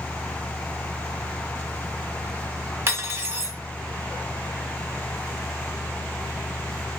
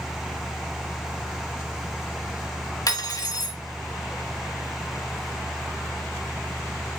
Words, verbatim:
(no speech)